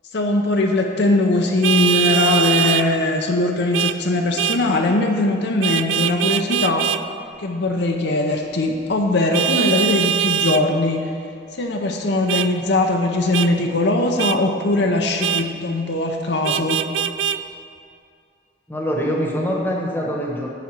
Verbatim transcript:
Stavo un po' riflettendo così in generale sull'organizzazione personale e mi è venuta in mente una curiosità che vorrei chiederti, ovvero tu nella vita di tutti i giorni sei una persona organizzata, precisa e meticolosa oppure lasci tutto un po' al caso? Allora, io mi sono organizzato nei giorni